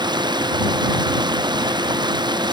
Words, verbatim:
(no speech)